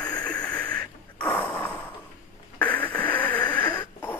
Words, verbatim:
(no speech)